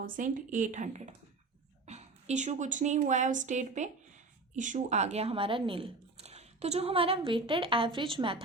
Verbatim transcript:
Thousand eight hundred. Issue कुछ नहीं हुआ है उस डेट पे, इशू आ गया हमारा नील। तो जो हमारा वेटेड एवरेज मेथड